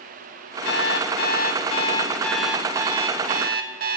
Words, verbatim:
(no speech)